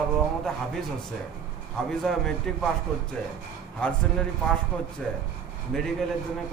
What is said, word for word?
রহমতে হাফিজ হচ্ছে, হাফিজ matric pass করছে, হায়ার সেকেন্ডারি পাস করছে, মেডিকেলের জন্য